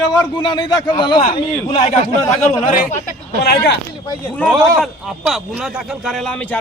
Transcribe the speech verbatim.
त्यावर गुन्हा नाही दाखल झाला गुन्हा ऐका गुन्हा दाखल होणार आहे पण ऐका गुन्हा दाखल आप्पा गुन्हा दाखल करायला आम्ही